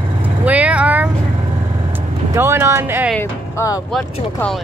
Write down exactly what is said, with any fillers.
We are going on a, uh, whatchamacallit.